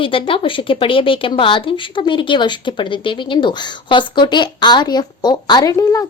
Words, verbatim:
ಇದನ್ನ ವಶಕ್ಕೆ ಪಡೆಯಬೇಕೆಂಬ ಆದೇಶದ ಮೇರೆಗೆ ವಶಕ್ಕೆ ಪಡೆದಿದ್ದೇವೆ ಎಂದು ಹೊಸಕೋಟೆ ಆರ್ಎಫ್ಒ ಅರಣ್ಯ